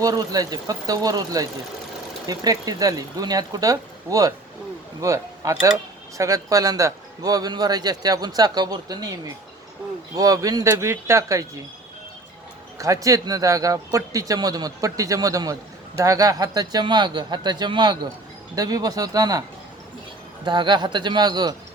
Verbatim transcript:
वर उचलायचे, फक्त वर उचलायचे. ही प्रॅक्टिस झाली. दोन्ही हात कुठं वर. बर, आता सगळ्यात पहिल्यांदा बॉबिन भरायची असते. आपण चाका भरतो नेहमी. बॉबिन डबीत टाकायची. खाचेत ना धागा पट्टीच्या मधोमध, पट्टीच्या मधोमध धागा हाताच्या माग, हाताच्या माग डबी बसवताना धागा हाताच्या माग